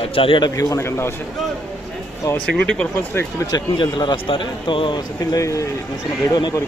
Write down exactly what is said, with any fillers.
चारिआडे view मैंने केनता अच्छे तो सिक्यूरीटी पर्पज एक्चुअली चेकिंग चलता रास्तार तो से वीडियो नहीं कर